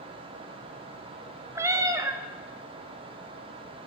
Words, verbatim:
(no speech)